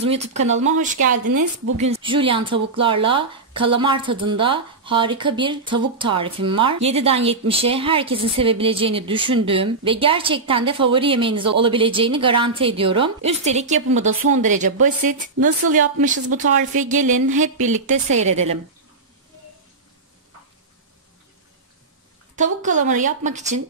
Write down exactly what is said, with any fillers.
YouTube kanalıma hoş geldiniz. Bugün Julian tavuklarla kalamar tadında harika bir tavuk tarifim var. yediden yetmişe herkesin sevebileceğini düşündüğüm ve gerçekten de favori yemeğiniz olabileceğini garanti ediyorum. Üstelik yapımı da son derece basit. Nasıl yapmışız bu tarifi? Gelin hep birlikte seyredelim. Tavuk kalamarı yapmak için